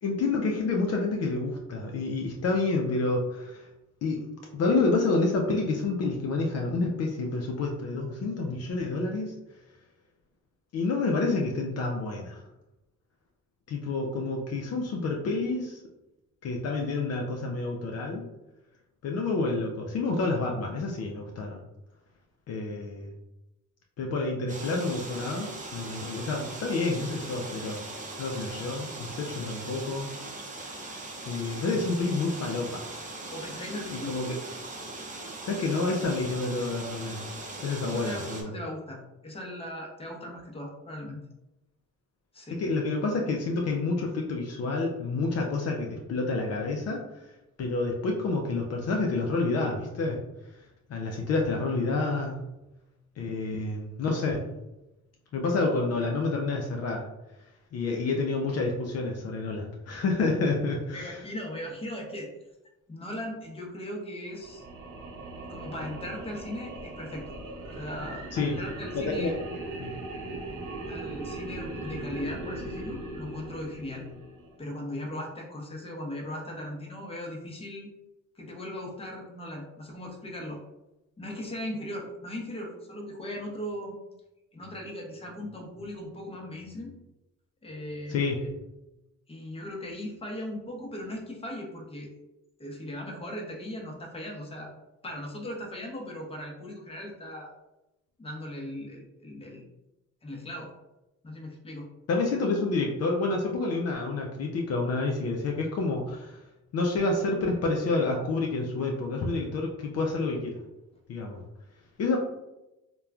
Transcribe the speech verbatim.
entiendo que hay gente, mucha gente que le gusta, y, y está bien, pero y para mí lo que pasa con esa peli, que son pelis que manejan una especie de presupuesto de doscientos millones de dólares, y no me parece que estén tan buenas. Tipo, como que son super pelis, que también tienen una cosa medio autoral, pero no me vuelven loco. Sí me gustaron las Batman, esas sí me gustaron. Eh, pero por Interestelar no me gustó nada. Eh, o sea, está bien, qué sé yo, pero no me yo. Inception tampoco. Y no es un peli muy falopa. Oppenheimer. Y como que. ¿Sabes que no? Esa me no lo esa está buena. Esa te va a gustar. Esa es la, te va a gustar más que todas, probablemente. Sí. Es que lo que me pasa es que siento que hay mucho efecto visual, mucha cosa que te explota la cabeza, pero después como que los personajes te los re olvidás, ¿viste? A las historias te las re olvidás. Eh, no sé. Me pasa algo con Nolan, no me termina de cerrar. Y, y he tenido muchas discusiones sobre Nolan. Me imagino, me imagino, es que Nolan yo creo que es como para entrarte al cine es perfecto. O sea, para Sí, entrarte al cine, totalmente. al cine de calidad, por así decirlo, lo encuentro genial. Pero cuando ya probaste a Scorsese o cuando ya probaste a Tarantino, veo difícil que te vuelva a gustar Nolan. No sé cómo explicarlo. No es que sea inferior, no es inferior, solo que juega en otro, en otra liga, quizá apunta a un público un poco más mainstream. Sí, Eh, y yo creo que ahí falla un poco, pero no es que falle, porque eh, si le va mejor en taquilla no está fallando. O sea, para nosotros está fallando, pero para el público general está dándole el, el- el- el- en el clavo. No sé si me explico. también siento que es un director. Bueno, hace poco leí una, una crítica, un análisis que decía que es como. No llega a ser, pero es parecido a, a Kubrick en su época. Es un director que puede hacer lo que quiera, digamos. Y eso